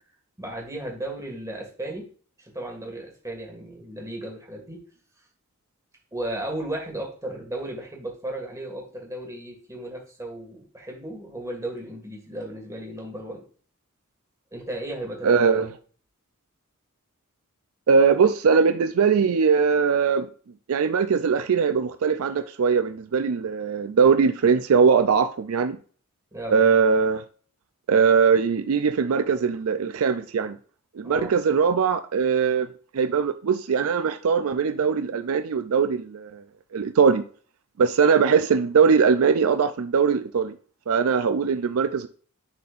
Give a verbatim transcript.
بعديها الدوري الاسباني، عشان طبعا الدوري الاسباني يعني الليجا والحاجات دي. واول واحد اكتر دوري بحب اتفرج عليه واكتر دوري فيه منافسه وبحبه هو الدوري الانجليزي، ده بالنسبه لي نمبر واحد. انت ايه هيبقى ترتيبك آه ايه؟ آه بص، انا بالنسبه لي آه يعني المركز الاخير هيبقى مختلف عنك شويه. بالنسبه لي الدوري الفرنسي هو اضعفهم يعني. اه آه آه يجي في المركز ال- الخامس يعني. اه المركز الرابع آه هيبقى، بص يعني انا محتار ما بين الدوري الالماني والدوري ال- الايطالي. بس انا بحس ان الدوري الالماني اضعف من الدوري الايطالي، فانا هقول ان المركز